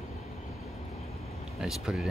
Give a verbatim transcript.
I just put it in.